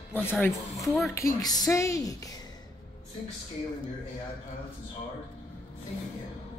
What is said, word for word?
What's I forking saying? Think scaling your A I pilots is hard? Think again.